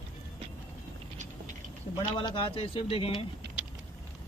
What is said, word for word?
बड़ा वाला कांच है, सिर्फ देखेंगे